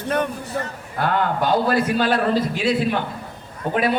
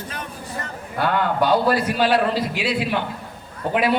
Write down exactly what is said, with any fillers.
బాహుబలి సినిమాలో రెండు గిరే సినిమా ఒకటేమో